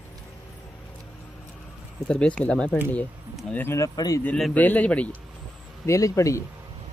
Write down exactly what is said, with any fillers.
इधर बिस्मिल्लाह मैं पढ़नी है बिस्मिल्लाह पढ़ी दिल दिल च पढ़ी दिल च पढ़ी